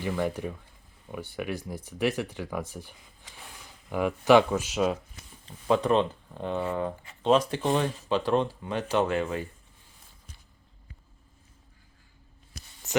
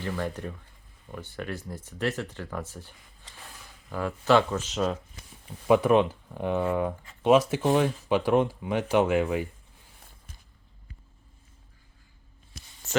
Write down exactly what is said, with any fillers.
міліметрів. Ось різниця десять-тринадцять. Також патрон пластиковий, патрон металевий.